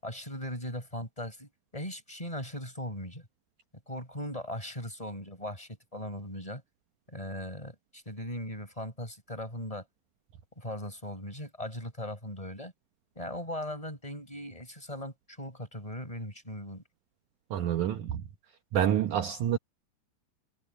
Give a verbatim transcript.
Aşırı derecede fantastik. Ya hiçbir şeyin aşırısı olmayacak. Ya korkunun da aşırısı olmayacak. Vahşeti falan olmayacak. Ee, işte dediğim gibi fantastik tarafında fazlası olmayacak. Acılı tarafında öyle. Ya o bağlamda dengeyi esas alan çoğu kategori benim için uygundur. Anladım. Ben aslında